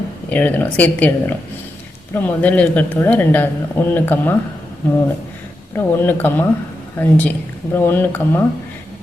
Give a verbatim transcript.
எழுதணும், சேர்த்து எழுதணும். அப்புறம் முதல்ல இருக்கிறதோட ரெண்டாவது ஒன்று கம்மா மூணு, அப்புறம் ஒன்று கம்மா அஞ்சு, அப்புறம் ஒன்று கம்மா